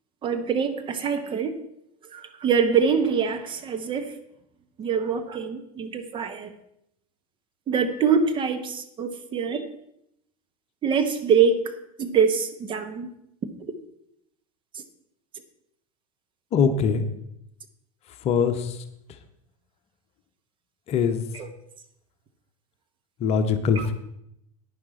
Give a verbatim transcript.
or break a cycle, your brain reacts as if you're walking into fire. The two types of fear, let's break this down. Okay, first is logical fear.